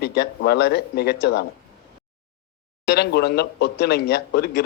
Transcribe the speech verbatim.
പ്പിക്കാൻ വളരെ മികച്ചതാണ്. ഇത്തരം ഗുണങ്ങൾ ഒത്തിണങ്ങിയ ഒരു